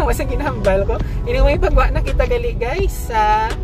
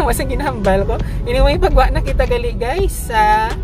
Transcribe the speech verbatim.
Wasang ginahambal ko. Anyway, pagwa na kita gali guys sa